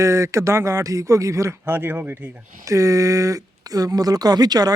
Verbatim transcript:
ਕਿੱਦਾਂ ਗਾਂ ਠੀਕ ਹੋ ਗਈ ਫਿਰ? ਹਾਂਜੀ ਹੋ ਗਈ ਠੀਕ ਆ। ਤੇ ਮਤਲਬ ਕਾਫੀ ਚਾਰਾ